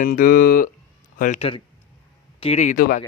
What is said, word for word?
ಒಂದು ಹೊಲ್ಟರ್ ಕಿಡಿ ಇದು ಬಾಗ